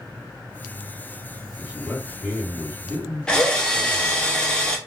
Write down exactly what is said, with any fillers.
His left hand was getting